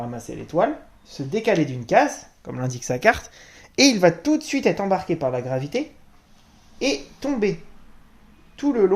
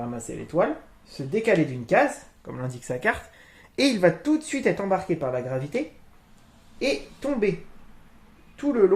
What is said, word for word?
ramasser l'étoile, se décaler d'une case, comme l'indique sa carte, et il va tout de suite être embarqué par la gravité et tomber tout le long